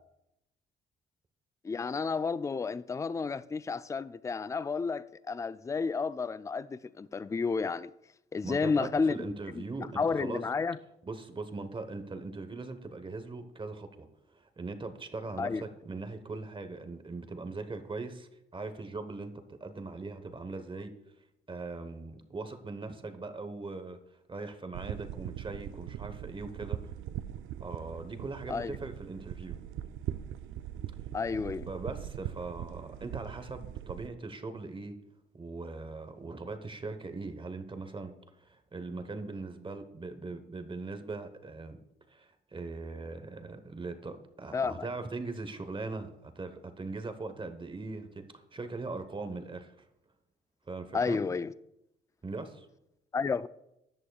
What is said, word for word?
يعني انا برضو انت برضو ما جاوبتنيش على السؤال بتاعي. انا بقول لك انا ازاي اقدر ان ادي في الانترفيو، يعني ما ازاي انت ان هتأدي في اخلي الانترفيو، انت المحاور اللي خلاص. معايا. بص بص ما انت انت الانترفيو لازم تبقى جاهز له كذا خطوه. ان انت بتشتغل على ايوه. نفسك من ناحيه كل حاجه، ان إن بتبقى مذاكر كويس، عارف الجوب اللي انت بتقدم عليها هتبقى عامله ازاي. آم، واثق من نفسك بقى، ورايح في ميعادك ومتشيك ومش عارفه ايه وكده. آه دي كلها حاجات ايوه. بتفرق في الانترفيو. ايوه. ايوه. فبس فانت على حسب طبيعة الشغل ايه و... وطبيعة الشركة ايه. هل انت مثلا المكان بالنسبة ل- ب... ب... ب... بالنسبة آه، آه، لت... فعلا. هتعرف تنجز الشغلانة، هت... هتنجزها في وقت قد ايه. هت- الشركة ليها ارقام من الاخر. فاهم الفكرة؟ ايوه. ايوه. بس ايوه.